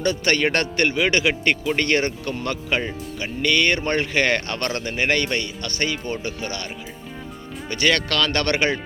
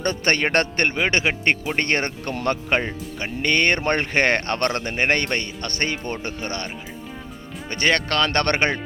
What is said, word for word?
அடுத்த இடத்தில் வீடு கட்டி குடியிருக்கும் மக்கள் கண்ணீர் மல்க அவரது நினைவை அசை போடுகிறார்கள். விஜயகாந்த் அவர்கள்